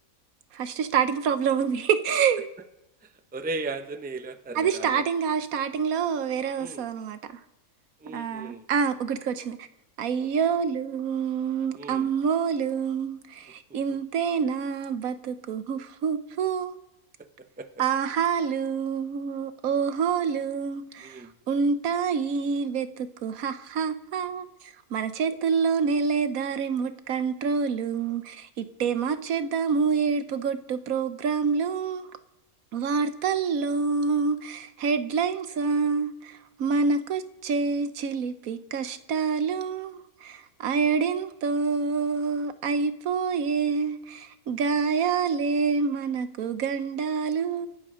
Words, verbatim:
First starting problem ఉంది. ఒరేయ్ ఆంజనేయులు అరే అది రామ! స్టార్టింగ్ గాదు. స్టార్టింగ్‌లో వేరేది హ్మ్. వస్తదనమాట. హుహు. ఆహ్, ఆ! గుర్తుకొచ్చింది. అయ్యోలు హ్మ్. అమ్మోలు ఇంతేనా బతుకు హుహుహు. ఆహాలు ఓహోలు హ్మ్. ఉంటాయి వెతుకు హహహ. మన చేతుల్లోనే లేదా రిమోట్ కంట్రోలు. ఇట్టే మార్చేద్దాము ఏడుపు గొట్టు ప్రోగ్రాంలు. వార్తల్లో హెడ్‌లైన్సా మనకొచ్చే చిలిపి కష్టాలు. అయోడిన్‌తో అయిపోయే గాయాలే మనకు గండాలు.